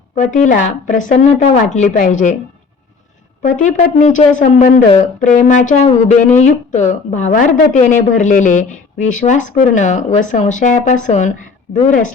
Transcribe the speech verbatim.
पतीला प्रसन्नता वाटली पाहिजे. पती पत्नीचे संबंध प्रेमाच्या उबेने युक्त, भावार्धतेने भरलेले, विश्वासपूर्ण व संशयापासून दूर असले